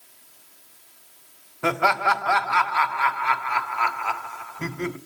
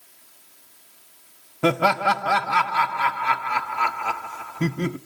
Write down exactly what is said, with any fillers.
(no speech)